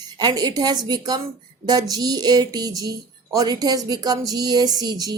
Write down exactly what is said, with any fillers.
and it has become the G A T G, or it has become G A C G,